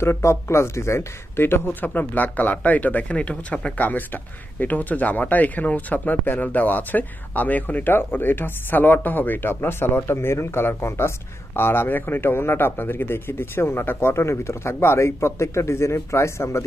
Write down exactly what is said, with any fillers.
ভিতরে top class design. তো এটা হচ্ছে আপনার ব্ল্যাক কালারটা, এটা দেখেন এটা হচ্ছে আপনার কামিজটা, এটা হচ্ছে জামাটা, এখানে হচ্ছে আপনার প্যানেল দেওয়া আছে। আমি এখন এটা এটা সালোয়ারটা হবে, এটা আপনার সালোয়ারটা মেরুন কালার কন্ট্রাস্ট। আর আমি এখন এটা ওড়নাটা আপনাদেরকে দেখিয়ে দিচ্ছি, ওড়নাটা কটনের ভিতরে থাকবে। আর এই প্রত্যেকটা ডিজাইনের প্রাইস আমরা